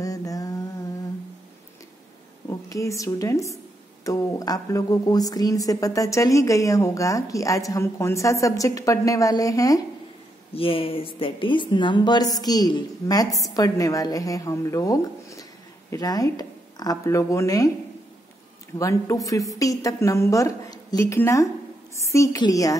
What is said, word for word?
Okay students, तो आप लोगों को स्क्रीन से पता चल ही गया होगा कि आज हम कौन सा सब्जेक्ट पढ़ने वाले हैं। Yes, that is number skill, maths पढ़ने वाले हैं हम लोग, राइट right? आप लोगों ने वन टू फिफ्टी तक नंबर लिखना सीख लिया